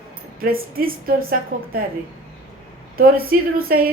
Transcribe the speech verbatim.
Prestige ತೋರ್ಸಕ್ಕೆ ಹೋಗ್ತಾರೆ ರೀ. ತೋರಿಸಿದ್ರು ಸಹಿತ